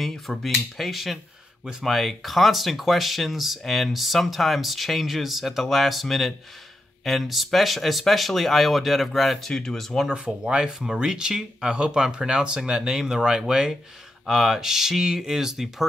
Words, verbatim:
for being patient with my constant questions and sometimes changes at the last minute. And special, especially I owe a debt of gratitude to his wonderful wife, Marici. I hope I'm pronouncing that name the right way. Uh, she is the person